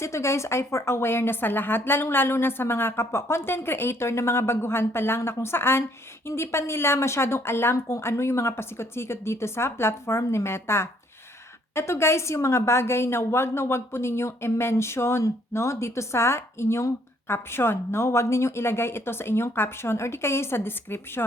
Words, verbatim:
ito guys ay for awareness sa lahat, lalong-lalo na sa mga kapwa content creator na mga baguhan pa lang na kung saan hindi pa nila masyadong alam kung ano yung mga pasikot-sikot dito sa platform ni Meta. Ito guys yung mga bagay na wag na wag po ninyong i-mention, no, dito sa inyong caption, no? Wag ninyong ilagay ito sa inyong caption or di kaya sa description.